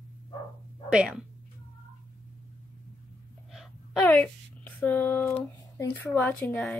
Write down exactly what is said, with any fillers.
Bam. Alright, so thanks for watching, guys.